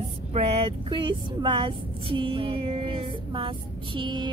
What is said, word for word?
Spread Christmas cheer. Christmas cheer.